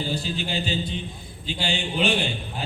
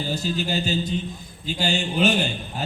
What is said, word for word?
अशी जी काय त्यांची जी काय ओळख आहे